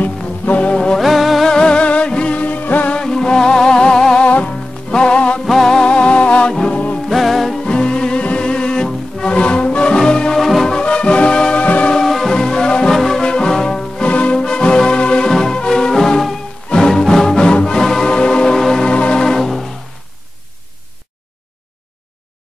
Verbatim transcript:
都へ行けんは高ゆべし